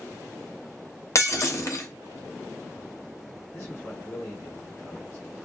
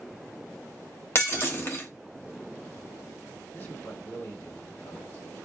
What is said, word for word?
This reflects really into the comments.